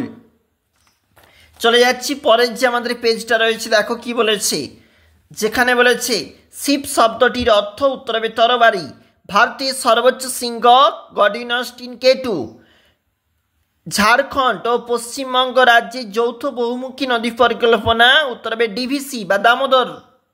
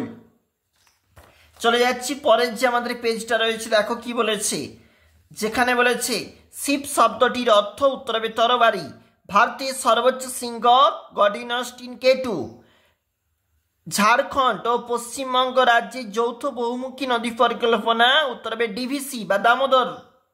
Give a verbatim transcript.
চলে যাচ্ছি পরের যে আমাদের পেজটা রয়েছে, দেখো কি বলেছে, যেখানে বলেছে শিব শব্দটির অর্থ উত্তর হবে তরবারি। ভারতের সর্বোচ্চ শৃঙ্গ গডিনস্টিন কেটু। ঝাড়খণ্ড ও পশ্চিমবঙ্গ রাজ্যের যৌথ বহুমুখী নদী পরিকল্পনা উত্তর হবে ডিভিসি বা দামোদর।